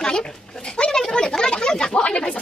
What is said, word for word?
Ayun. Hoy, nagay mo ko. Wala ka lang. Mo ay nagay.